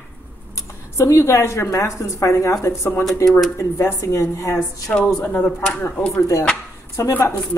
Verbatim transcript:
Some of you guys, your masculines finding out that someone that they were investing in has chose another partner over them. Tell me about this